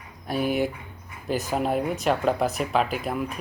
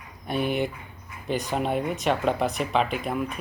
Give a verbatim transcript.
અહીં એક પેશન્ટ આવ્યું છે આપણા પાસે પાટીગામથી.